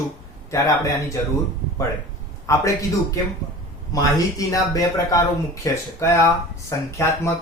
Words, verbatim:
ત્યારે આપણે આની જરૂર પડે. આપણે કીધું કે માહિતીના બે પ્રકારો મુખ્ય છે. કયા? સંખ્યાત્મક